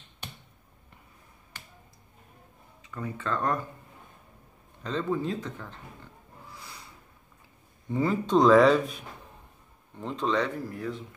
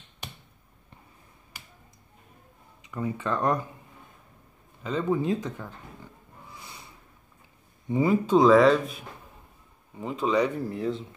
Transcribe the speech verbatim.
Alencar, ó. Ela é bonita, cara. Muito leve. Muito leve mesmo.